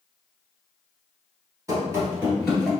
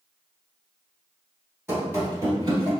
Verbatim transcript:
(no speech)